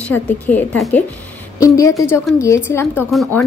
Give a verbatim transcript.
সাথে খেয়ে থাকে। ইন্ডিয়াতে যখন গিয়েছিলাম তখন